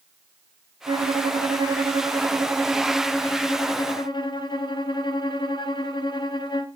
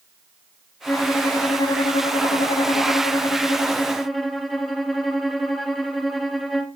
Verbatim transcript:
(no speech)